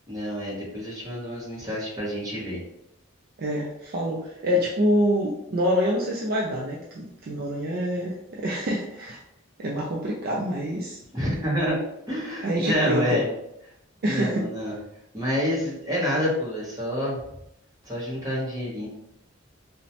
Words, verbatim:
Não, é, depois eu te mando umas mensagens pra gente ver. É, falou. É tipo, Noronha eu não sei se vai dar, né? Que, tu- que Noronha é, é mais complicado, mas a gente Não, tenta. é. Não, não. Mas é nada, pô, é só, só juntar um dinheirinho.